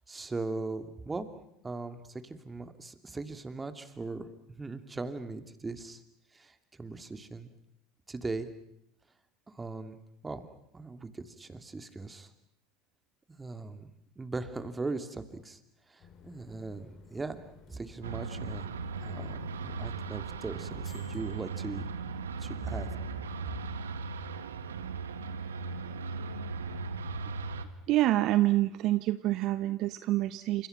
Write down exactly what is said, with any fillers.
So, well, um, thank you for mu- s- thank you so much for joining me to this conversation today. On well, uh, we get the chance to discuss um, va- various topics. And yeah, thank you so much. And um, I don't know if there's anything you would like to to add. Yeah, I mean, thank you for having this conversation.